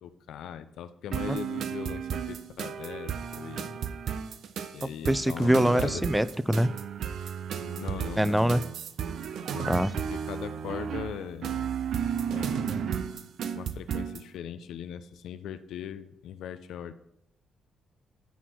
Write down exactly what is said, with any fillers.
tocar e tal, porque a maioria dos violões são feitos para destro. Eu pensei que o violão era simétrico, né? Não, não. É não, né? Ah. E cada corda é uma frequência diferente ali, né? Se você inverter, inverte a ordem.